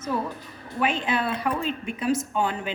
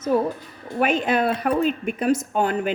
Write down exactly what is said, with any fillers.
So why uh, how it becomes on when